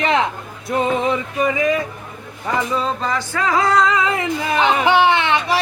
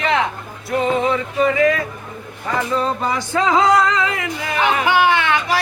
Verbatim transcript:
জোর করে ভালোবাসা হয় না।